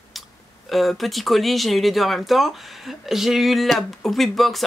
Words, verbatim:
euh, petit colis, j'ai eu les deux en même temps. J'ai eu la Whipbox